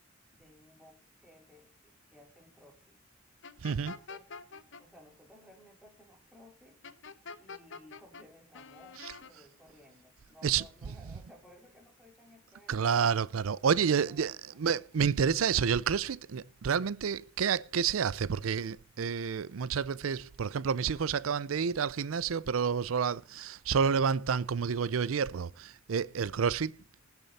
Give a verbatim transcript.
en un box que, te, que hacen CrossFit. Uh-huh. O sea, nosotros realmente hacemos CrossFit y complementamos eh, corriendo. No, es... no, no, o sea, por eso que no soy tan experta. Claro, claro. Oye, yo, yo, me, me interesa eso. ¿Y el CrossFit realmente qué, qué se hace? Porque eh, muchas veces, por ejemplo, mis hijos acaban de ir al gimnasio, pero solo, solo levantan, como digo yo, hierro. Eh, el CrossFit